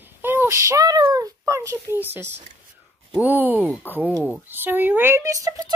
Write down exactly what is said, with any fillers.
it'll shatter a bunch of pieces. Ooh, cool. So you ready, Mister Potato?